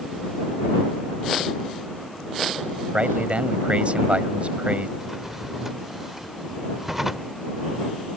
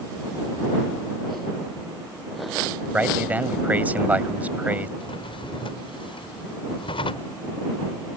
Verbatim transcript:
Rightly then we praise him by whose praise